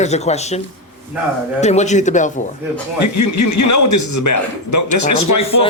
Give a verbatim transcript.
There's a question. Nah, then what'd you hit the bell for? Good point. You, you, you know what this is about. Don't, that's, that's straightforward.